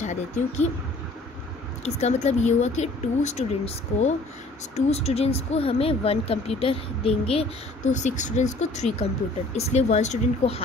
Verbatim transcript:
हटा देती हूँ कि इसका मतलब ये हुआ कि टू स्टूडेंट्स को टू स्टूडेंट्स को हमें वन कंप्यूटर देंगे तो सिक्स स्टूडेंट्स को थ्री कंप्यूटर, इसलिए वन स्टूडेंट को